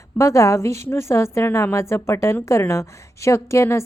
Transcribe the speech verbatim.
बघा, विष्णू सहस्त्रनामाचं पठण करणं शक्य नसेल